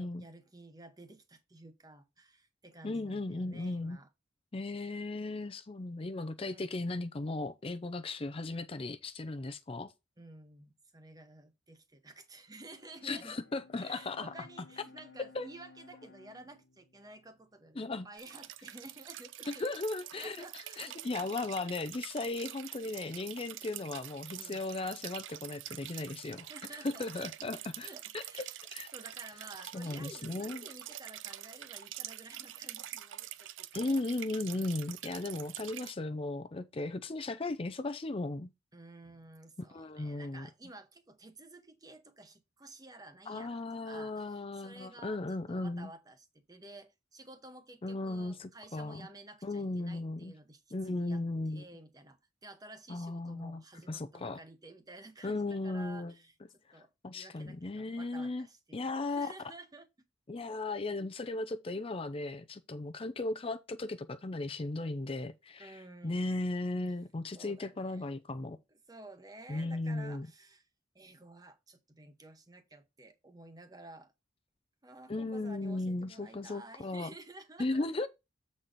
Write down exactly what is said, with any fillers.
やる気が出てきたっていうか、って感じうんなんだよね、うんうんうん。今。ええ、そうなんだ。今具体的に何かもう英語学習始めたりしてるんですか？ うん、それができてなくて他になんか言い訳だけどやらなくちゃいけないこととかがいっぱいあっていや、まあまあね、実際本当にね、人間っていうのはもう必うん。要が迫ってこないとできないですよ。そうだからまあとりあそうですね。えず取ってみてから考えればいいからぐらいの感じに思っちゃってて。うんうんうんうん。いや、でもわかります。もう、だって普通に社会人忙しいもん。うーん、うそうね。なんかん。今結構手続き系とか引っ越しやらなんやらとか、それああ、うんうがちょっとわんうん。たわたしてて、で、仕事も結うん、局そっ会社も辞か。めなくうちゃいけないってん。いうので引きう継ぎやっん。て、みたいな。で、新しい仕事もああ、そっか始まったばかそっか。りで、みたいな感じだから、うん。ちょっと言い確かに訳だけどわたわたね。いやしてる。ー、いやー、いやでもそれはちょっと今はね、ちょっともう環境が変わった時とかかなりしんどいんで、うーん、ねー、落ち着そういてからがいだね。いかも。そううね。だから、ん。英語はちょっと勉強しなきゃって思いながら、ああ、うココさんに教えてーん、もらいそっかそったい。か。